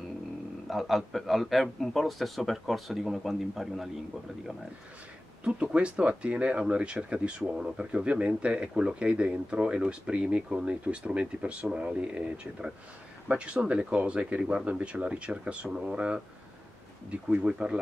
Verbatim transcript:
al, al, al, è un po' lo stesso percorso di come quando impari una lingua praticamente. Tutto questo attiene a una ricerca di suono, perché ovviamente è quello che hai dentro e lo esprimi con i tuoi strumenti personali, eccetera. Ma ci sono delle cose che riguardano invece la ricerca sonora di cui vuoi parlare?